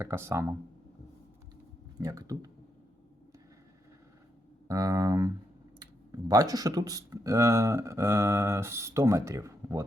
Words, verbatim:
така сама, як і тут. Бачу, що тут сто метрів. От.